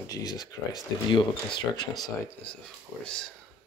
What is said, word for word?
Jesus Christ, the view of a construction site is of course